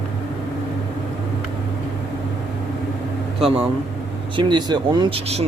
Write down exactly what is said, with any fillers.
Tamam. Şimdi ise onun çıkışını